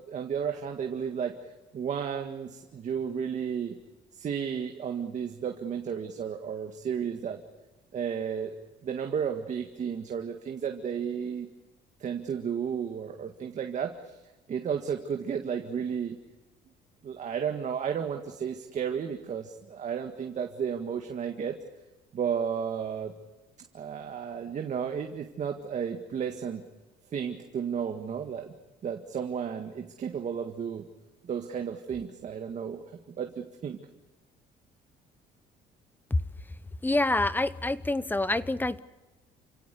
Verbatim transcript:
On the other hand, I believe like once you really see on these documentaries or, or series that uh, the number of victims or the things that they tend to do or, or things like that, it also could get like really, I don't know, I don't want to say scary because I don't think that's the emotion I get, but uh, you know, it, it's not a pleasant thing to know, no, that, that someone is capable of do those kind of things. I don't know what you think. Yeah, I, I think so. I think I